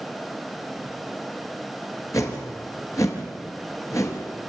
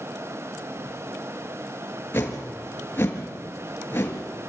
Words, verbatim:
(no speech)